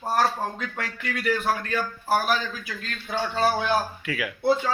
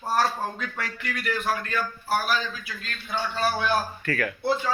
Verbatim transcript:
ਪਾਰ ਪਾਊਗੀ, ਪੈਂਤੀ ਵੀ ਦੇ ਸਕਦੀ ਆ। ਅਗਲਾ ਜੇ ਕੋਈ ਚੰਗੀ ਖੁਰਾਕ ਵਾਲਾ ਹੋਇਆ ਠੀਕ ਹੈ ਉਹ